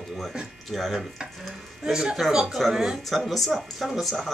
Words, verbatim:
What? Yeah, I haven't. Make it tell him, tell him, tell him what's up. Tell him what's up.